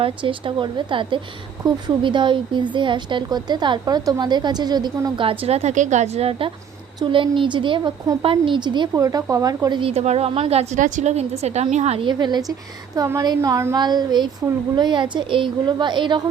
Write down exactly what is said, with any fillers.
চেষ্টা করবে, তাতে খুব সুবিধা হয় এই পিস দিয়ে হেয়ারস্টাইল করতে। তারপর তোমাদের কাছে যদি কোনো গাজরা থাকে, গাজরাটা চুলের নিচ দিয়ে বা খোঁপার নিচ দিয়ে পুরোটা কভার করে দিতে পারো। আমার গাজরা ছিল কিন্তু সেটা আমি হারিয়ে ফেলেছি, তো আমার এই নর্মাল এই ফুলগুলোই আছে, এইগুলো বা এইরকম